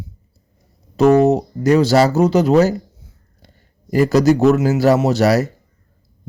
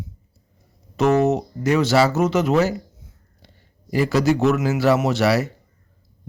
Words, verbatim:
તો દેવ જાગૃત જ હોય, એ કદી ઘોર નિંદ્રામાં જાય